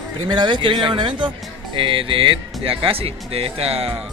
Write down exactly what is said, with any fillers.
¿Primera vez que viene a un evento? Eh, de, de acá sí, de esta